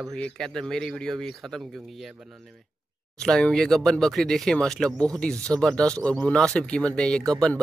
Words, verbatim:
ये कहते हैं मेरी वीडियो भी ख़त्म क्यों की है बनाने में। ये गब्बन बकरी देखिए माशाल्लाह बहुत ही ज़बरदस्त और मुनासिब कीमत में ये गब्बन